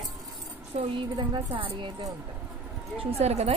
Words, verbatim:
So ఈ విధంగా శారీ అయితే ఉంటుంది. చూసారు కదా.